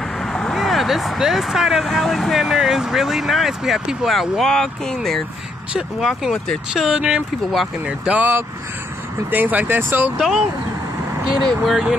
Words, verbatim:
Yeah, this this side of Alexander is really nice. We have people out walking. They're ch- walking with their children. People walking their dog and things like that. So don't get it where you